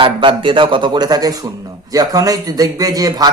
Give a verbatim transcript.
আট বাদ দিয়ে দাও, কত পড়ে থাকে? শূন্য। যখনই দেখবে যে ভাগ